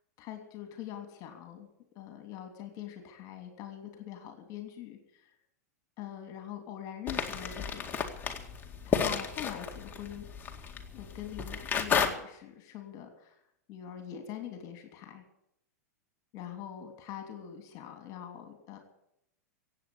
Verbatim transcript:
他就是特要强，呃，要在电视台当一个特别好的编剧。呃，然后偶然认识了就是他后来结婚，呃，跟那个那个老师生的女儿也在那个电视台，然后他就想要呃